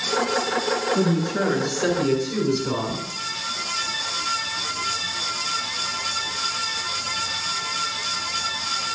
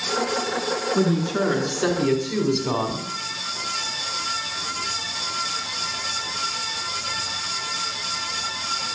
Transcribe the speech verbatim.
When you turned, Sepia too was gone.